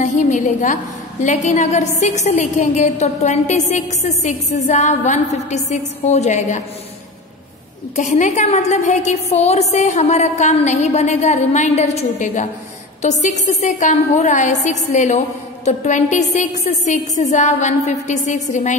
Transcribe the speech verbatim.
नहीं मिलेगा। लेकिन अगर सिक्स लिखेंगे तो ट्वेंटी सिक्स सिक्स जा वन फिफ्टी सिक्स हो जाएगा। कहने का मतलब है कि फोर से हमारा काम नहीं बनेगा, रिमाइंडर छूटेगा। तो सिक्स से काम हो रहा है, सिक्स ले लो, तो ट्वेंटी सिक्स सिक्स जा वन फिफ्टी सिक्स रिमाइंडर